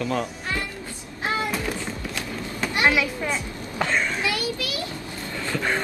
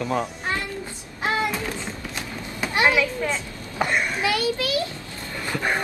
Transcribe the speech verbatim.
Come up. And, and, and they fit. Maybe.